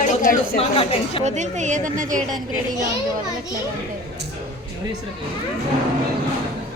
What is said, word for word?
వదిలితే ఏదన్నా చేయడానికి రెడీగా ఉంది, వదలట్లేదు అంటే